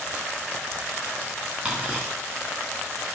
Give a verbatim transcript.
(no speech)